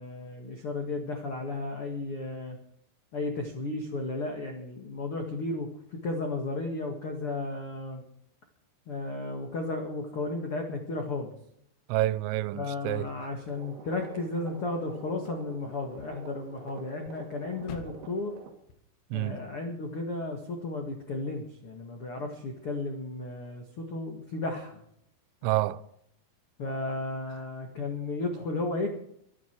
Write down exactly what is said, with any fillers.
الإشارة دي دخل عليها أي أي تشويش ولا لأ. يعني الموضوع كبير وفي كذا نظرية وكذا وكذا والقوانين بتاعتنا كتيرة خالص. ايوه ايوه انا مش تايه. فعشان تركز لازم تاخد الخلاصة من المحاضرة، احضر المحاضرة. يعني احنا كان عندنا دكتور امم. عنده كده صوته ما بيتكلمش، يعني ما بيعرفش يتكلم، صوته في بحة. اه. فكان يدخل هو يكتب